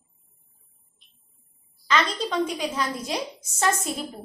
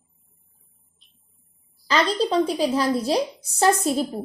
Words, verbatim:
आगे की पंक्ति पे ध्यान दीजिए, ससिरिपु।